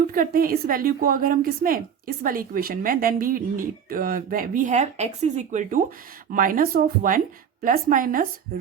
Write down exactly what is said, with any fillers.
करते हैं इस वैल्यू को अगर हम किस में, इस वाली इक्वेशन में, then we need we have x is equal to minus of one plus minus